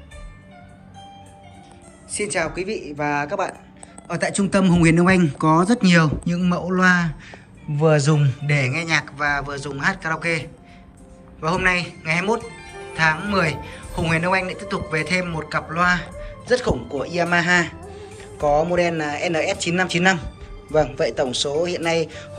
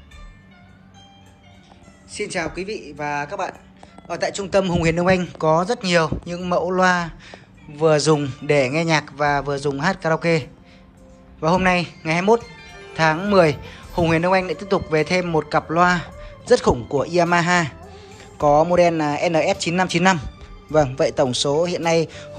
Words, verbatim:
Xin chào quý vị và các bạn. Ở tại trung tâm Hùng Hiền Đông Anh có rất nhiều những mẫu loa vừa dùng để nghe nhạc và vừa dùng hát karaoke. Và hôm nay ngày hai mươi mốt tháng mười, Hùng Hiền Đông Anh lại tiếp tục về thêm một cặp loa rất khủng của Yamaha. Có model là N F chín năm chín năm. Vâng, vậy tổng số hiện nay